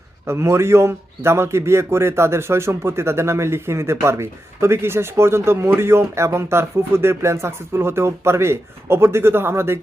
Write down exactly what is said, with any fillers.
মরিয়ম জামালকে বিয়ে করে তাদের সয় সম্পত্তি তাদের নামে লিখিয়ে নিতে পারবে। তবে কি শেষ পর্যন্ত মরিয়ম এবং তার ফুফুদের প্ল্যান সাকসেসফুল হতে পারবে? অপরদিকে তো আমরা